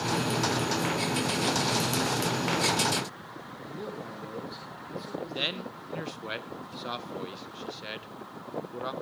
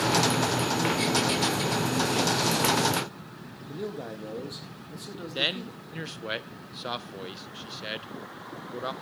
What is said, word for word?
Then, in her sweet, soft voice, she said, "We're up